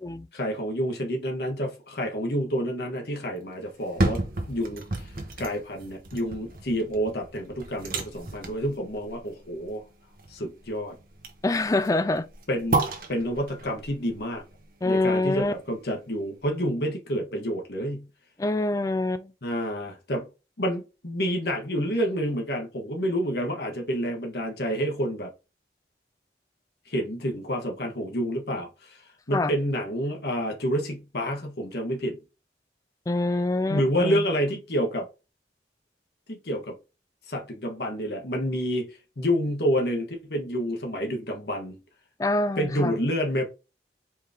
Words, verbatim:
อืมไข่ของยุงชนิดนั้นๆจะไข่ของยุงตัวนั้นๆน่ะที่ไข่มาจะฝ่อเพราะยุงกลายพันธุ์เนี่ยยุง จี เอ็ม โอ ตับแต่งพันธุกรรมในตัวผสมพันธุ์ด้วยซึ่งผมมองว่าโอ้โหสุดยอดเป็นเป็นนวัตกรรมที่ดีมากอืในการที่จะแบบมกำจัดยุงเพราะยุงไม่ได้เกิดประโยชน์เลยอืมอ่าแต่มันมีหนังอยู่เรื่องหนึ่งเหมือนกันผมก็ไม่รู้เหมือนกันว่าอาจจะเป็นแรงบันดาลใจให้คนแบบเห็นถึงความสำคัญของยุงหรือเปล่ามันค่ะเป็นหนังอ่า Jurassic Park ถ้าผมจำไม่ผิดอืหรือว่าเรื่องมอะไรที่เกี่ยวกับ ที่เกี่ยวกับสัตว์ดึกดำบรรพ์นี่แหละมันมียุงตัวหนึ่งที่เป็นยุงสมัยดึกดำบรรพ์อ่าไปดูค่ะดเลือดเม็ด